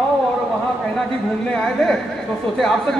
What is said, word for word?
और वहाँ कहना कि घूमने आए थे तो सोचे आपसे